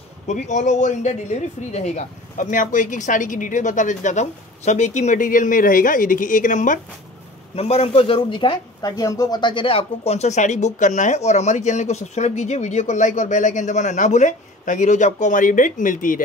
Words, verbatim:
वो भी all over India delivery free रहेगा। अब मैं आपको एक एक साड़ी की डिटेल बता देता हूँ, सब एक ही मटेरियल में रहेगा। ये देखिए एक नंबर नंबर हमको ज़रूर दिखाएं ताकि हमको पता चले आपको कौन सा साड़ी बुक करना है। और हमारी चैनल को सब्सक्राइब कीजिए, वीडियो को लाइक और बेल आइकन दबाना ना भूलें ताकि रोज आपको हमारी अपडेट मिलती रहे।